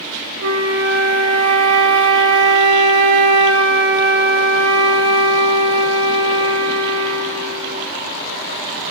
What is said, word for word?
(no speech)